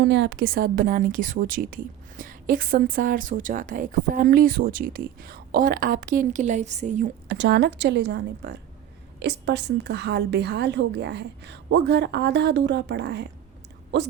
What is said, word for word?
उन्होंने आपके साथ बनाने की सोची थी, एक संसार सोचा था, एक फैमिली सोची थी, और आपके इनकी लाइफ से यूँ अचानक चले जाने पर इस पर्सन का हाल बेहाल हो गया है। वो घर आधा अधूरा पड़ा है। उस